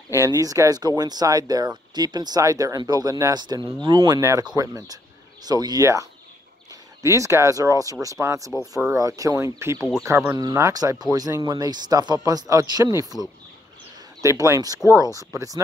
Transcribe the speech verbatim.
And these guys go inside there, deep inside there, and build a nest and ruin that equipment. So yeah. These guys are also responsible for uh, killing people with carbon monoxide poisoning when they stuff up a, a chimney flue. They blame squirrels, but it's not.